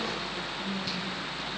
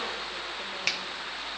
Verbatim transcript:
(no speech)